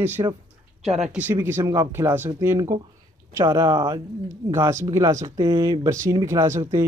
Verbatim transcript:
सिर्फ चारा किसी भी किस्म का आप खिला सकते हैं इनको, चारा घास भी खिला सकते हैं, बरसीन भी खिला सकते हैं।